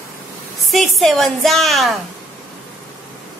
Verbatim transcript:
six seven जा